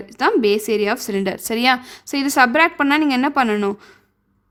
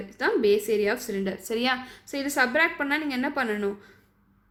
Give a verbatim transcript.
தான் base area of cylinder. சரியா? So இது சப்ராக்ட் பண்ணால் நீங்கள் என்ன பண்ணணும்?